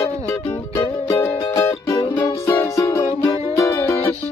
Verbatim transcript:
(no speech)